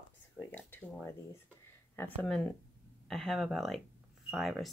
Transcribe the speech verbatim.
So we got two more of these. I have some in, I have about like five or